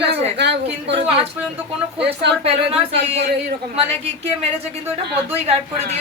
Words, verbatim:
কিন্তু আজ পর্যন্ত কোনো খোঁজ খবর পেল না মানে কি কে মেরেছে, কিন্তু এটা বদ্ধই গায়েব করে দিয়ে